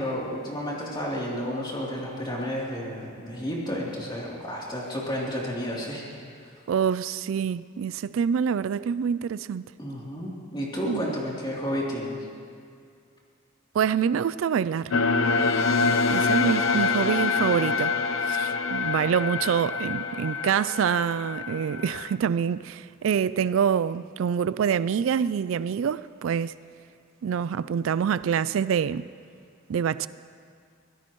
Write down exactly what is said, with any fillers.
Últimamente estaba leyendo uno sobre las pirámides de, de Egipto y entonces ah, está súper entretenido, sí. Oh, sí, ese tema la verdad que es muy interesante. Ujú. Y tú, cuéntame qué hobby tienes. Pues a mí me gusta bailar. Ese es mi, mi hobby favorito. Bailo mucho en, en casa. eh, también eh, tengo un grupo de amigas y de amigos, pues nos apuntamos a clases de, de bachata.